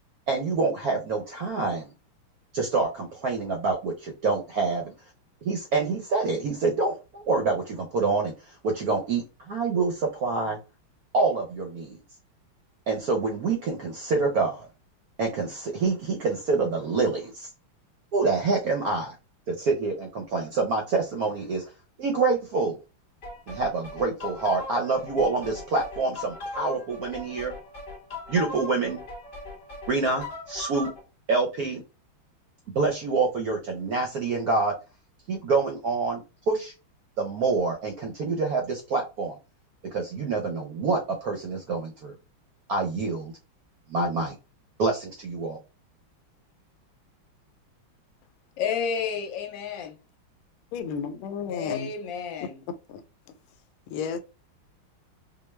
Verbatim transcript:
And you won't have no time to start complaining about what you don't have. He's, and he said it. He said, don't worry about what you're going to put on and what you're going to eat. I will supply all of your needs. And so when we can consider God, and cons he, he considered the lilies, who the heck am I to sit here and complain? So my testimony is, be grateful and have a grateful heart. I love you all on this platform. Some powerful women here, beautiful women. Rena, Swoop, L P, bless you all for your tenacity in God. Keep going on, push the more, and continue to have this platform, because you never know what a person is going through. I yield my mic. Blessings to you all. Hey, amen. Amen. Amen. Yes.